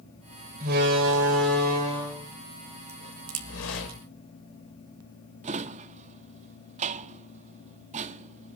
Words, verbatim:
(no speech)